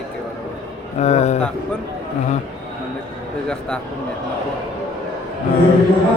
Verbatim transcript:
Takpun, menit sudah takpun ya.